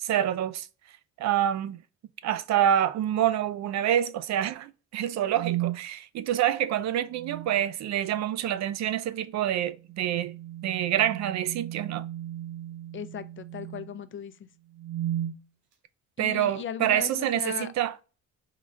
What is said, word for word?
cerdos, am, hasta un mono hubo una vez, o sea, el zoológico. Y tú sabes que cuando uno es niño, pues le llama mucho la atención ese tipo de, de, de granja, de sitios, ¿no? Exacto, tal cual como tú dices. ¿Y, Pero y para alguna eso vez se te ha... necesita,